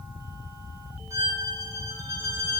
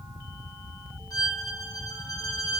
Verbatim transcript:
(no speech)